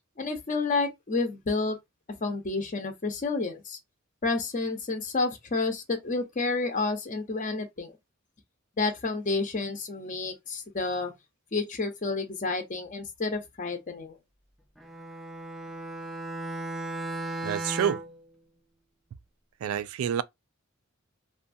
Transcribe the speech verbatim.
And I feel like we've built a foundation of resilience, presence, and self trust that will carry us into anything. That foundations makes the future feel exciting instead of frightening. That's true. And I feel